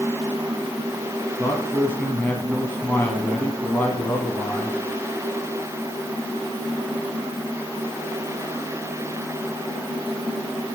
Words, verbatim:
But Pershing had no smile ready to like it otherwise.